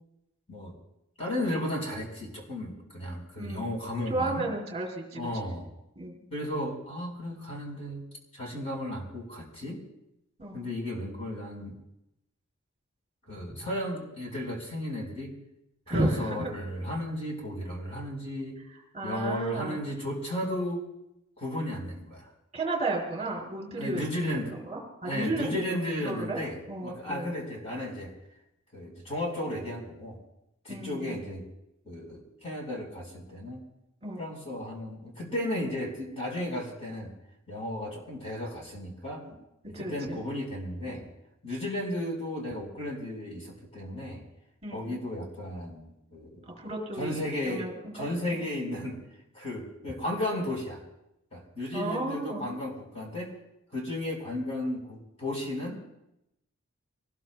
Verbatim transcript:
뭐 다른 애들보단 잘했지. 조금 그냥 그 음, 영어 과목만. 좋아하면은 잘할 수 있지, 그치? 어. 음, 그래서 아 그래 가는데 자신감을 안고 갔지. 어, 근데 이게 웬걸 난 그 서양 애들 같이 생긴 애들이 프랑스어를 하는지 독일어를 하는지 영어를 아, 하는지조차도 구분이 안 되는 거야. 캐나다였구나. 아니, 몬트리올 뉴질랜드. 그런 거야? 아, 아니, 뉴질랜드. 어, 그래? 뉴질랜드였는데, 어, 어, 아, 어. 근데 이제 나는 이제 그 이제 종합적으로 얘기한 거고, 뒤쪽에 음, 이제 그 캐나다를 갔을 때는 어, 프랑스어 하는, 그때는 이제 나중에 갔을 때는 영어가 조금 돼서 갔으니까, 그치, 그때는 그치. 구분이 되는데, 뉴질랜드도 내가 오클랜드에 있었기 때문에, 음, 거기도 약간 그 아, 불어 전 쪽이 세계, 전 영향인가? 세계에 있는 그 관광 도시야. 그러니까 뉴질랜드도 아, 관광 국가인데 그 중에 관광 도시는